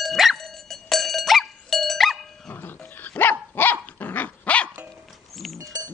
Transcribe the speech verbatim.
(no speech)